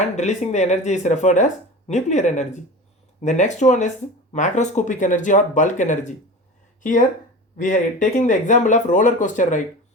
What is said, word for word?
and releasing the energy is referred as nuclear energy. The next one is macroscopic energy or bulk energy. Here we are taking the example of roller coaster ride.